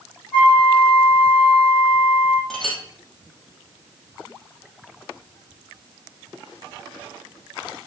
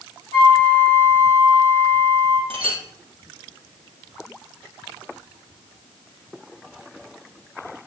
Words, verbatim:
(no speech)